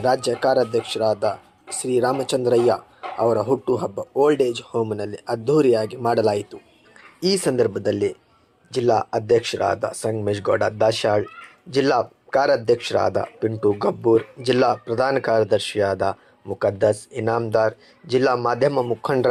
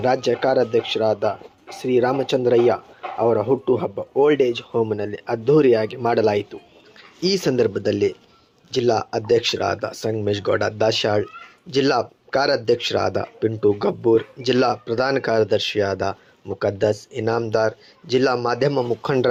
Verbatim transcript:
ರಾಜ್ಯ ಕಾರ್ಯಾಧ್ಯಕ್ಷರಾದ ಶ್ರೀರಾಮಚಂದ್ರಯ್ಯ ಅವರ ಹುಟ್ಟುಹಬ್ಬ ಓಲ್ಡ್ ಏಜ್ ಹೋಮ್ನಲ್ಲಿ ಅದ್ಧೂರಿಯಾಗಿ ಮಾಡಲಾಯಿತು. ಈ ಸಂದರ್ಭದಲ್ಲಿ ಜಿಲ್ಲಾ ಅಧ್ಯಕ್ಷರಾದ ಸಂಗಮೇಶ್ಗೌಡ ದಾಶಾಳ್, ಜಿಲ್ಲಾ ಕಾರ್ಯಾಧ್ಯಕ್ಷರಾದ ಪಿಂಟು ಗಬ್ಬೂರ್, ಜಿಲ್ಲಾ ಪ್ರಧಾನ ಕಾರ್ಯದರ್ಶಿಯಾದ ಮುಕದ್ದಸ್ ಇನಾಮ್ದಾರ್, ಜಿಲ್ಲಾ ಮಾಧ್ಯಮ ಮುಖಂಡರ